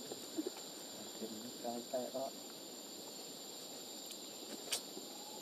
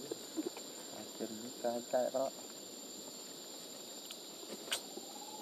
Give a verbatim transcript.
เป็นการใจก็